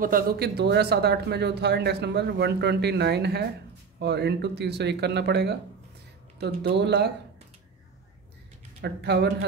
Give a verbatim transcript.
बता दो कि दो या सात आठ में जो था index number one twenty nine है और इंटू तीन सौ एक करना पड़ेगा, तो दो लाख अट्ठावन